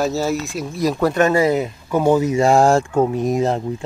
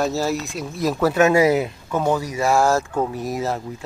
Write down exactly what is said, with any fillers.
Y, y encuentran eh, comodidad, comida, agüita.